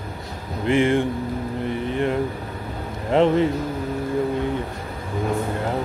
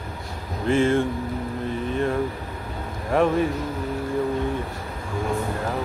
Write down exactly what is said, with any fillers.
We